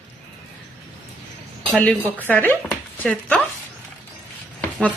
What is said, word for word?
మళ్ళీ ఇంకొకసారి చేత్తో